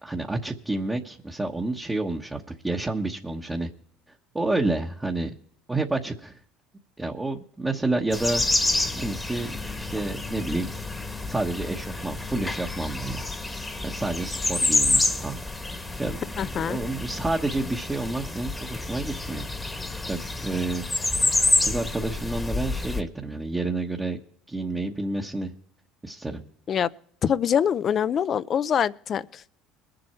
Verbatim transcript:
hani açık giyinmek mesela onun şeyi olmuş artık. Yaşam biçimi olmuş hani. O öyle hani o hep açık. Ya o mesela ya da kimisi işte ne bileyim sadece eşofman, full eşofman böyle. Yani sadece spor giyinmek falan. Ya, Aha. o sadece bir şey olmak benim çok hoşuma gitmiyor. Bak, e, kız arkadaşımdan da ben şey beklerim yani yerine göre giyinmeyi bilmesini isterim. Ya tabii canım, önemli olan o zaten.